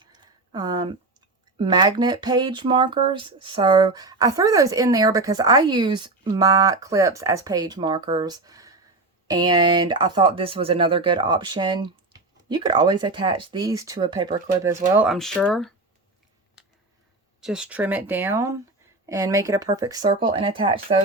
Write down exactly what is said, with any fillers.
um, magnet page markers. So I threw those in there because I use my clips as page markers, and I thought this was another good option. You could always attach these to a paper clip as well, I'm sure. Just trim it down and make it a perfect circle and attach those.